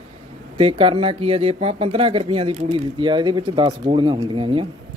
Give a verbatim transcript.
ਤੇ ਕਰਨਾ ਕੀ ਆ, ਜੇ ਆਪਾਂ पंद्रह रुपये की पूड़ी दी आ, ये दस गोलियां होंदियां जी,